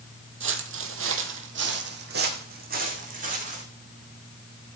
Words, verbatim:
(no speech)